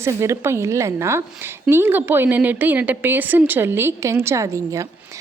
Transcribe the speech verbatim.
விருப்பம் இல்லைன்னா நீங்கள் போய் நின்றுட்டு என்கிட்ட பேசுன்னு சொல்லி கெஞ்சாதீங்க.